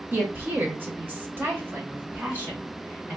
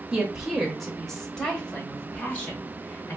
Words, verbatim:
He appeared to be stifling with passion, and